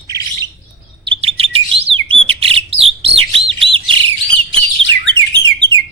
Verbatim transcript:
(no speech)